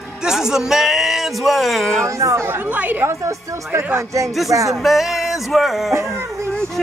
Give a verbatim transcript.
This is a man's world. Oh, no. You light it. Also still stuck on James Brown. This is a man's world.